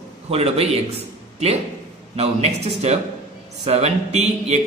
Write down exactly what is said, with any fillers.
whole divided by x. Clear? Now next step, seventy x